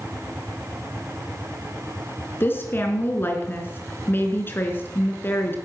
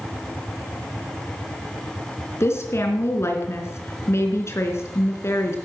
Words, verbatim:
This family likeness may be traced in the fairy